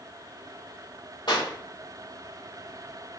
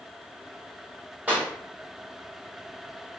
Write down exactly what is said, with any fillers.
(no speech)